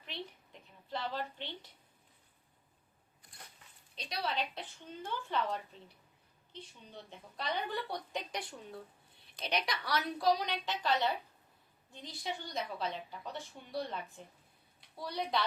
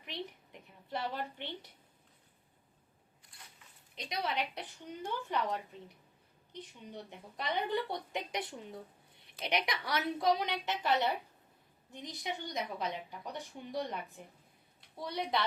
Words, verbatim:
Print দেখেন, flower print, এটাও আর একটা সুন্দর ফ্লাওয়ার প্রিন্ট, কি সুন্দর দেখো, কালারগুলো প্রত্যেকটা সুন্দর। এটা একটা আনকমন একটা কালার, জিনিসটা শুধু দেখো কালারটা কত সুন্দর লাগছে, পরলে